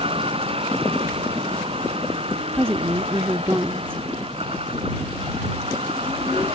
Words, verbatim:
Presently we heard guns.